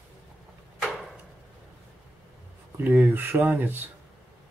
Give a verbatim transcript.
Вклею шанец.